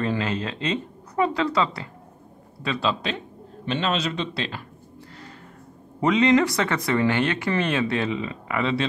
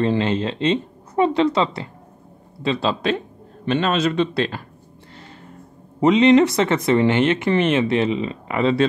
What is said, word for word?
بين هي اي فوا دلتا تي دلتا تي منا ما جبدو تي واللي نفسها كتساوي لنا هي كمية ديال عدد ديال